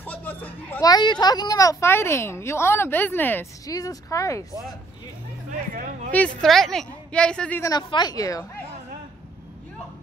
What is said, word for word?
Why are you talking about fighting? You own a business. Jesus Christ. What? He's threatening. Yeah, he says he's gonna fight you.